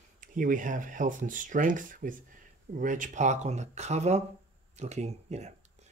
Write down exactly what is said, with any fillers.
Here we have Health and Strength with Reg Park on the cover, looking, you know,